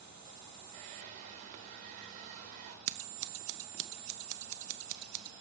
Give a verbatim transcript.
(no speech)